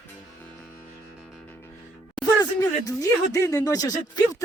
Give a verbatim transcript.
Ви розуміли, дві години ночі, вже пів